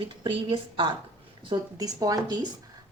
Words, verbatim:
with previous arc. So this point is